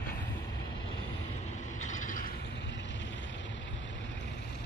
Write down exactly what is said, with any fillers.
(no speech)